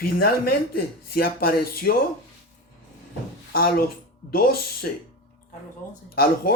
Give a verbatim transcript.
Finalmente se apareció a los doce, a los once, a los